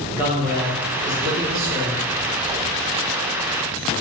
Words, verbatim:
Gunwale is living soon.